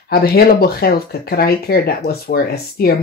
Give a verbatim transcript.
had a heleboel geld gekrijker. Dat was voor Esther